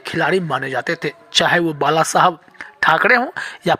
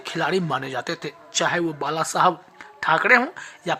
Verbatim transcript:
खिलाड़ी माने जाते थे, चाहे वो बाला साहब ठाकरे हों या